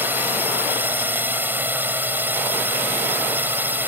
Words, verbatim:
(no speech)